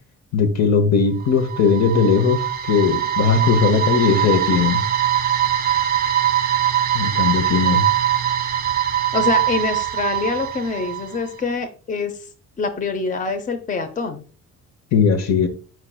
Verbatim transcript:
de que los vehículos te ven desde lejos que vas a cruzar la calle y se detienen. En cambio aquí no. O sea, en Australia lo que me dices es que es la prioridad es el peatón. Sí, así es.